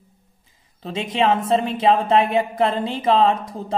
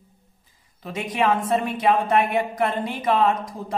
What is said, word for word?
तो देखिए आंसर में क्या बताया गया, करने का अर्थ होता